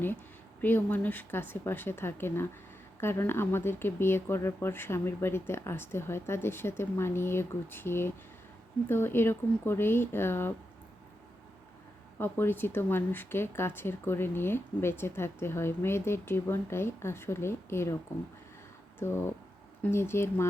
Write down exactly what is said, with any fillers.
প্রিয় মানুষ কাছে পাশে থাকে না, কারণ আমাদেরকে বিয়ে করার পর স্বামীর বাড়িতে আসতে হয়, তাদের সাথে মানিয়ে গুছিয়ে। তো এরকম করেই অপরিচিত মানুষকে কাছের করে নিয়ে বেঁচে থাকতে হয়। মেয়েদের জীবনটাই আসলে এরকম। তো নিজের মা